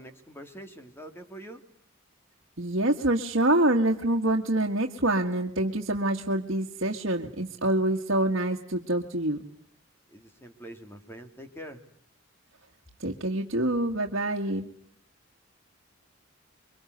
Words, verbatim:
next conversation. Is that okay for you? Yes, for sure. Let's move on to the next one. And thank you so much for this session. It's always so nice to talk to you. It's the same pleasure, my friend. Take care. Take care, you too. Bye bye.